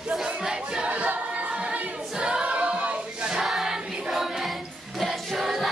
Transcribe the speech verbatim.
So let your light so